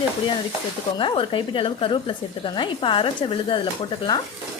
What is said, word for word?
பொடியாக நறுக்கி சேர்த்துக்கோங்க. ஒரு கைப்பிடி அளவு கருவேப்பிலை சேர்த்துக்கோங்க. இப்போ அரைச்ச விழுது அதில் போட்டுக்கலாம்.